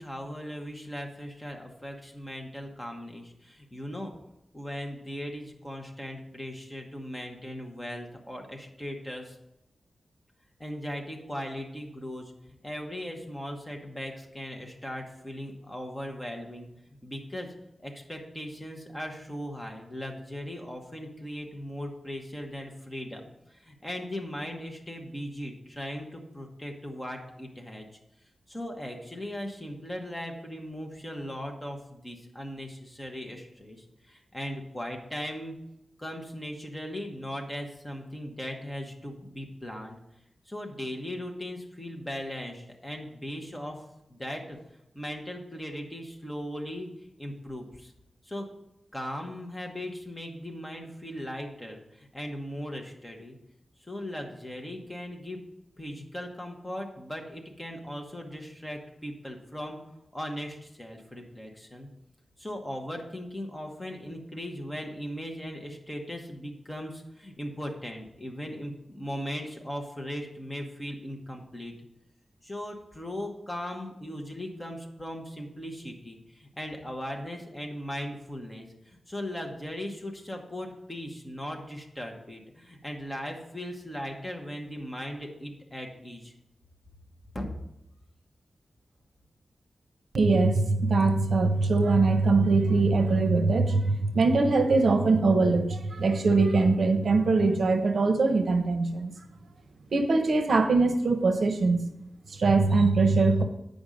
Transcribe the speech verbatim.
how a lavish lifestyle affects mental calmness. You know, when there is constant pressure to maintain wealth or status, anxiety quality grows. Every small setbacks can start feeling overwhelming because expectations are so high. Luxury often create more pressure than freedom, and the mind stay busy trying to protect what it has. So actually, a simpler life removes a lot of this unnecessary stress, and quiet time comes naturally, not as something that has to be planned. So daily routines feel balanced, and based off that, mental clarity slowly improves. So calm habits make the mind feel lighter and more steady. So luxury can give physical comfort, but it can also distract people from honest self-reflection. So overthinking often increase when image and status becomes important. Even in moments of rest may feel incomplete. So true calm usually comes from simplicity and awareness and mindfulness. So luxury should support peace, not disturb it. And life feels lighter when the mind is at ease. Yes, that's uh, true, and I completely agree with it. Mental health is often overlooked. Luxury can bring temporary joy but also hidden tensions. People chase happiness through possessions, stress, and pressure